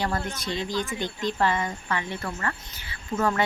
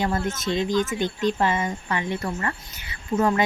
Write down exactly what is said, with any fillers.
আমাদের ছেড়ে দিয়েছে, দেখতেই পারলে তোমরা। পুরো আমরা